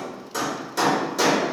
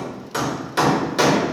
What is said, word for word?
(no speech)